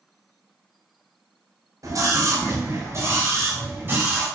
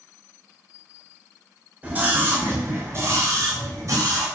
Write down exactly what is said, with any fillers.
(no speech)